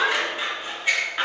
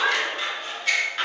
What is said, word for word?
(no speech)